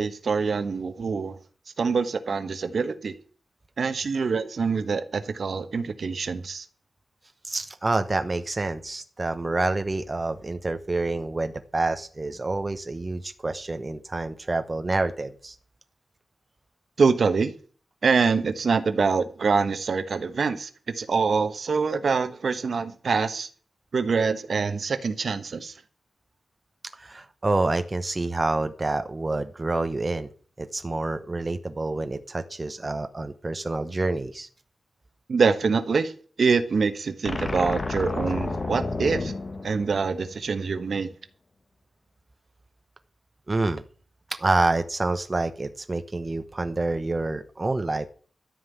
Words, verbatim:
A historian who stumbles upon disability and she wrestling with the ethical implications. Oh, that makes sense. The morality of interfering with the past is always a huge question in time travel narratives. Totally. And it's not about grand historical events. It's also about personal past regrets and second chances. Oh, I can see how that would draw you in. It's more relatable when it touches uh, on personal journeys. Definitely. It makes you think about your own what if and the decisions you made. Mm. Uh, it sounds like it's making you ponder your own life.